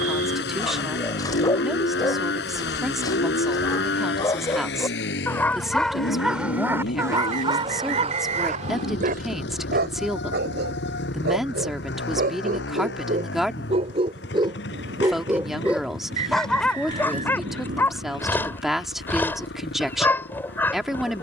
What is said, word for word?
unconstitutional, noticed a sort of suppressed bustle in the Countess's house. The symptoms were the more apparent because the servants were at evident pains to conceal them. The manservant was beating a carpet in the garden. Folk and young girls forthwith betook themselves to the vast fields of conjecture. Everyone